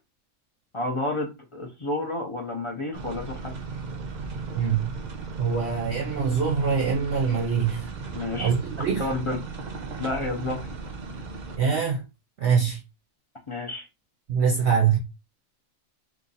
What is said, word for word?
عذارة الزهرة ولا المريخ ولا زحل؟ مم. هو يا إما الزهرة يا إما المريخ. ماشي، قصدي اختار المريخ. بين. لا، هي الزهرة. ياه، ماشي. ماشي. لسه تعادل.